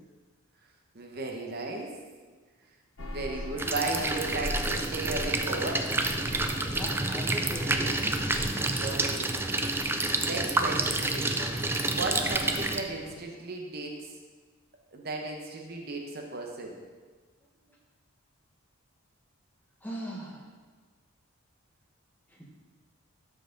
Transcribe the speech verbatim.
Very nice. Very good. Why do you like to stay away for work? What's something that instantly dates that instantly dates a person?